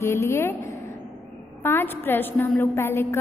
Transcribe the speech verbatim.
के लिए पांच प्रश्न हम लोग पहले कर